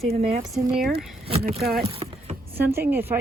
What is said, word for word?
See the maps in there? And I've got something, if I